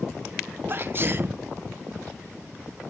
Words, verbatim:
But